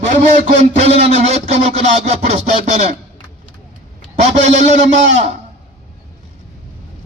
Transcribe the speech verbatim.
ಬರಬೇಕು ಅಂತೇಳಿ ನನ್ನ ವೇದಿಕೆ ಮೂಲಕ ಆಗ್ರಹಪಡಿಸ್ತಾ ಇದ್ದೇನೆ. ಪಾಪ ಇಲ್ಲೆಲ್ಲ ನಮ್ಮ